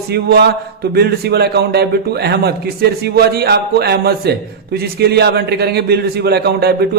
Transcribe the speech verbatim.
Receive हुआ तो bill receivable account debit to Ahmad, किससे रिसीव हुआ जी? आपको अहमद से। तो जिसके लिए आप एंट्री करेंगे bill receivable account debit to